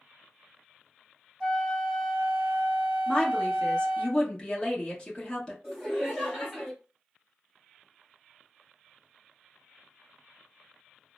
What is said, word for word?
My belief is you wouldn't be a lady if you could help it.